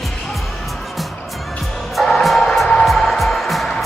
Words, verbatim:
(no speech)